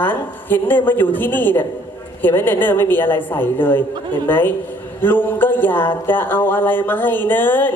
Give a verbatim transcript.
เห็นเนยมาอยู่ที่นี่เนี่ยเห็นไหมเนี่ยเนยไม่มีอะไรใส่เลยเห็นไหมลุงก็อยากจะเอาอะไรมาให้เนย